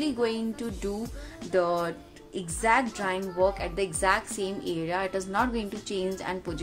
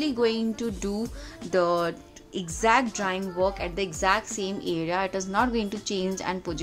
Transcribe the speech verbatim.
We're going to do the exact drying work at the exact same area. It is not going to change and position